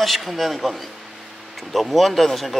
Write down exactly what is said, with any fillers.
씩 한다는 건 좀 너무한다는 생각